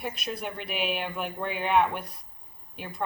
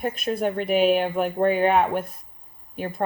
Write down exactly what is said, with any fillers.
pictures every day of like where you're at with your